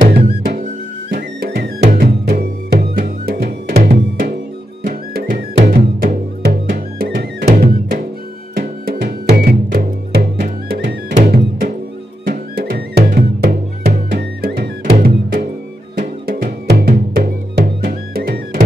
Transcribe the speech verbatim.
(no speech)